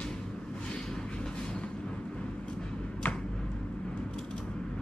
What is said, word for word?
(no speech)